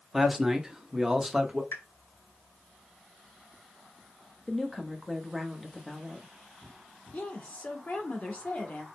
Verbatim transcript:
Last night, we all slept well. The newcomer glared round at the valet. Yes, so grandmother said, Aunt